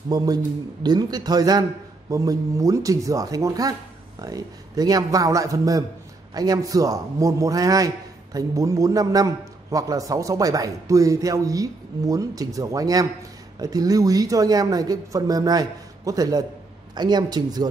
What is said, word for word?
mà mình đến cái thời gian mà mình muốn chỉnh sửa thành con khác. Đấy. Thì anh em vào lại phần mềm, anh em sửa một một hai hai thành bốn bốn năm năm hoặc là sáu sáu bảy bảy tùy theo ý muốn chỉnh sửa của anh em. Đấy, thì lưu ý cho anh em này, cái phần mềm này có thể là anh em chỉnh sửa